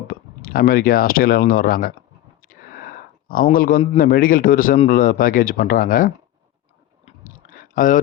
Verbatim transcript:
America, ஆஸ்திரேலியாவிலேருந்து வர்றாங்க. அவங்களுக்கு வந்து இந்த மெடிக்கல் டூரிசம் பேக்கேஜ் பண்ணுறாங்க. அதை